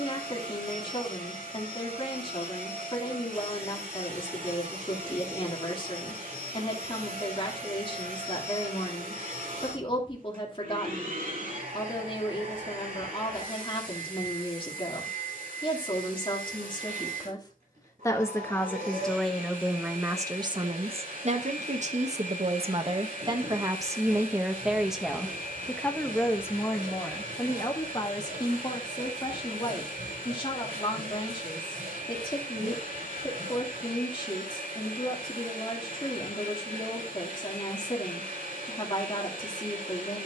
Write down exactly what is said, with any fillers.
after came their children and their grandchildren, for they knew well enough that it was the day of the fiftieth anniversary, and had come with their gratulations that very morning. But the old people had forgotten, although they were able to remember all that had happened many years ago. He had sold himself to Mister Heathcliff. That was the cause of his delay in obeying my master's summons. Now drink your tea, said the boy's mother. Then perhaps you may hear a fairy tale. The cover rose more and more, and the elderflowers came forth so fresh and white, and shot up long branches. It took root, put forth green shoots, and grew up to be the large tree under which we old folks are now sitting. Have I got up to see if the wind